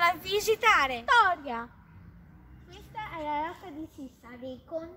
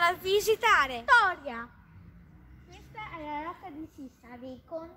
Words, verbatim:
a visitare Storia. Questa è la razza di Sissa, dei con